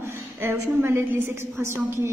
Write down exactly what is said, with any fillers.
وشنو هما لي زيكسبرسيون كي